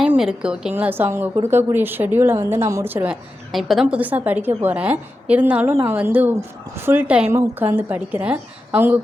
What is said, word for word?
Time இருக்குது ஓகேங்களா. So அவங்க கொடுக்கக்கூடிய ஷெட்யூலை வந்து நான் முடிச்சிடுவேன். நான் இப்போ தான் புதுசாக படிக்க போகிறேன், இருந்தாலும் நான் வந்து ஃபுல் டைமாக உட்காந்து படிக்கிறேன். அவங்க